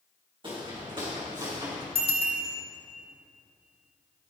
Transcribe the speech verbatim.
(no speech)